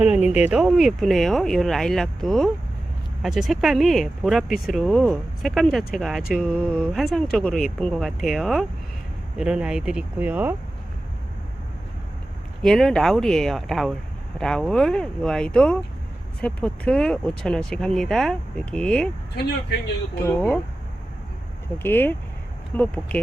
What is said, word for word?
원인데 너무 예쁘네요. 이 라일락도 아주 색감이 보랏빛으로 색감 자체가 아주 환상적으로 예쁜 것 같아요. 이런 아이들 있고요. 얘는 라울이에요. 라울 라울 이 아이도 세 포트 오천 원씩 합니다. 여기 또 저기 한번 볼게요.